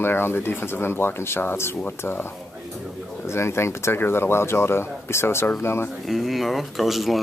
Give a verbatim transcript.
There on the defensive end blocking shots, what uh, is there anything in particular that allowed y'all to be so assertive down there? Mm, no, coaches want